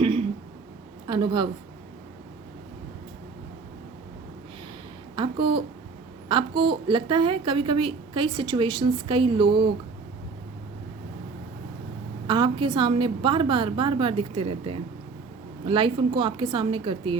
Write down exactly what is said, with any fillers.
अनुभव। आपको आपको लगता है कभी कभी कई सिचुएशंस, कई लोग आपके सामने बार बार बार बार दिखते रहते हैं, लाइफ उनको आपके सामने करती है